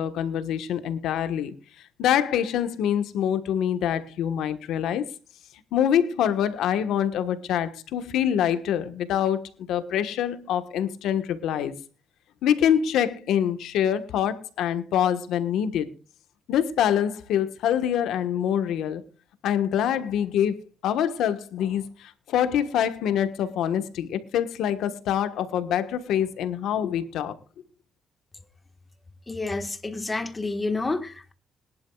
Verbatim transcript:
conversation entirely. That patience means more to me that you might realize. Moving forward, I want our chats to feel lighter without the pressure of instant replies. We can check in, share thoughts, and pause when needed. This balance feels healthier and more real. I am glad we gave ourselves these forty-five minutes of honesty. It feels like a start of a better phase in how we talk. Yes, exactly. You know,